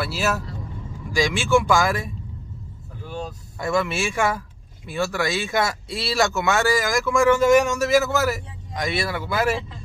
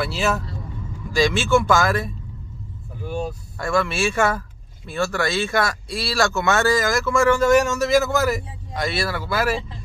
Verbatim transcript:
compañía de mi compadre. Saludos. Ahí va mi hija, mi otra hija y la comadre. A ver, comadre, ¿dónde viene? ¿Dónde viene, comadre? Ahí viene la comadre.